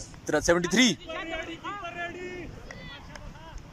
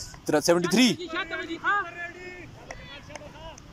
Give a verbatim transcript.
seventy three